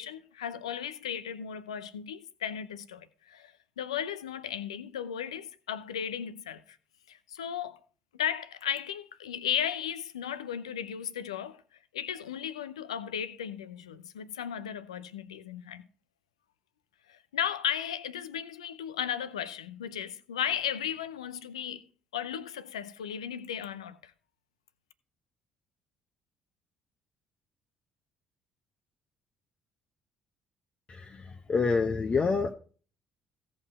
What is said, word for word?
has always created more opportunities than it destroyed. The world is not ending, the world is upgrading itself. So that I think A I is not going to reduce the job, it is only going to upgrade the individuals with some other opportunities in hand. Now, I this brings me to another question, which is why everyone wants to be or look successful even if they are not. Uh, yeah,